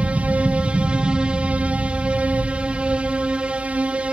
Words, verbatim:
(no speech)